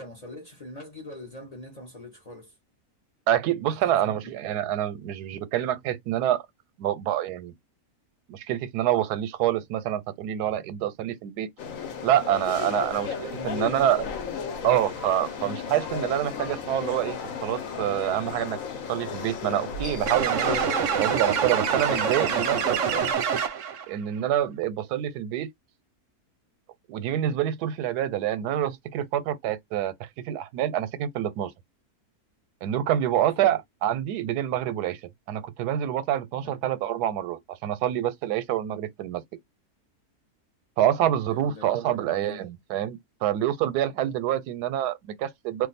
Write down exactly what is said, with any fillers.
ما صليتش في المسجد ولا الذنب ان انت ما صليتش خالص؟ اكيد. بص انا انا مش يعني انا انا مش مش بكلمك في حته ان انا ب... ب... يعني مشكلتي في ان انا ما بصليش خالص مثلا، فتقولي لي ولا ابدا اصلي في البيت. لا انا انا انا مشكلتي في ان انا اه ف... فمش حاسس ان انا محتاج اسمعه اللي هو ايه خلاص، آه، اهم حاجه انك تصلي في البيت. ما انا اوكي بحاول ان انا اواظب على الصلاه، بس انا متضايق من نفسي ان ان انا بقيت بصلي في البيت، ودي بالنسبه لي فطور في العباده. لان انا لو تفتكر الفتره بتاعت آه، تخفيف الاحمال، انا ساكن في ال اتناشر، النور كان بيبقى قاطع عندي بين المغرب والعشاء، انا كنت بنزل وبطلع ال اتناشر ثلاث او اربع مرات عشان اصلي بس العشاء والمغرب في المسجد، في اصعب الظروف، ده في اصعب طبعا. الايام، فاهم؟ فاللي يوصل بيا الحال دلوقتي ان انا مكسل بس